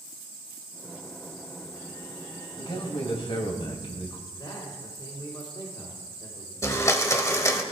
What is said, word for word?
Count me the ferromag in the... That's the thing we must think of.